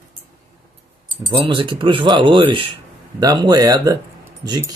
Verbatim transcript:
Vamos aqui para os valores da moeda de